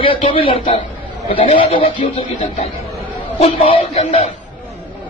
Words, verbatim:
तो भी लड़ता है, बताने वालों का क्यों चुकी जनता है। उस माहौल के अंदर